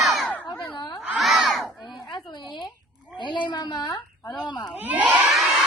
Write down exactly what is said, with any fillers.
ဟုတ်တယ်နော်အဲအဲ့ဆိုရင်လိမ့်လိမ့်မမဘာလို့မ